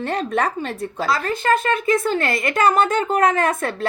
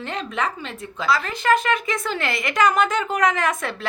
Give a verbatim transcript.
Black magic করে। অবিশ্বাসের কিছু নেই, এটা আমাদের কোরআনে আছে।